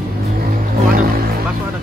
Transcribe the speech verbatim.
Oh ada, bakso ada.